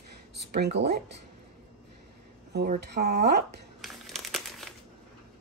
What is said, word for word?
Sprinkle it over top.